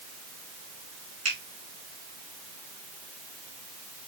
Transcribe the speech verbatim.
(no speech)